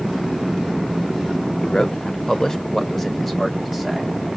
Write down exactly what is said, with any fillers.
He wrote and published what was in his heart to say.